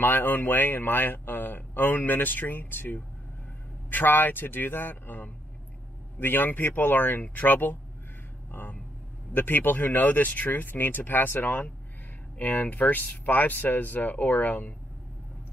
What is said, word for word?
my own way in my uh, own ministry to try to do that. Um, the young people are in trouble. Um, the people who know this truth need to pass it on. And verse five says, uh, or um,